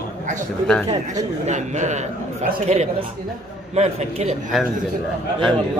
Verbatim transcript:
سبحان الله. ما نفكر ما نفكر الحمد لله الحمد لله.